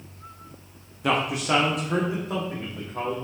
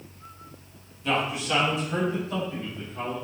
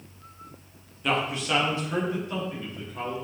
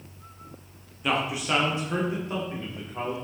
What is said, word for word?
Doctor Silence heard the thumping of the college